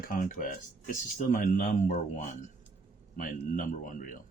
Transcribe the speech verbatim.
Conquest. This is still my number one. My number one reel.